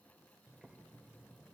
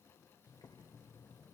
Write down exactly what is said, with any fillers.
(no speech)